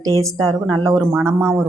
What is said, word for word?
டேஸ்ட்டாக இருக்கும், நல்ல ஒரு மணமாகவும் இருக்கும்.